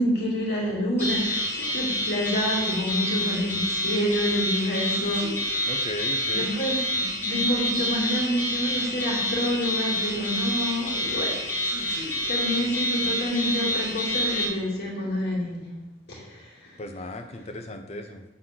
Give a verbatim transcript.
Anche lui la luna, la gialla, mucho con el cielo, el universo. Okay, okay. Después de un poquito más grande dije, voy a ser astróloga, pero no, y bueno, terminé siendo totalmente otra cosa de lo que decía cuando era niña. Pues nada, qué interesante eso.